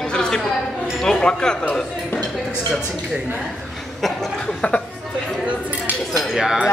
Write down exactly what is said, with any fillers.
Museli tipo toho plakáta, ale... Tak si zacíkej, ne? Já...